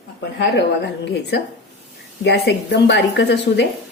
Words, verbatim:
आपण हा रवा घालून घ्यायचा. गॅस एकदम बारीकच असू दे.